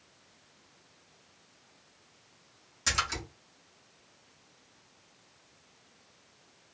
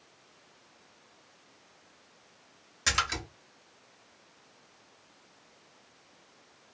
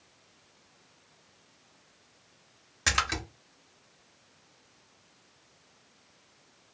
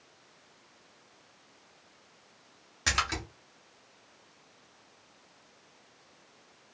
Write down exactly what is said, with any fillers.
(no speech)